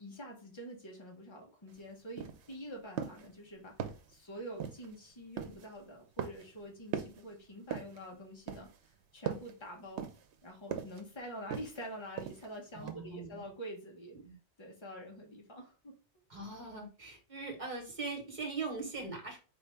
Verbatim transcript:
一下子真的节省了不少空间。所以第一个办法呢，就是把所有近期用不到的，或者说近期不会频繁用到的东西呢，全部打包，然后能塞到哪里塞到哪里，塞到箱子里，塞到柜子里，对，塞到任何地方。哦，就是呃，先先用现拿。